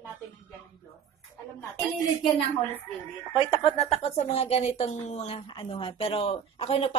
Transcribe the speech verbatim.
natin ng ganun, Diyos. Alam natin. Ililid ka ng Holy Spirit. Ako'y takot na takot sa mga ganitong mga anuhan. Pero ako'y nagpa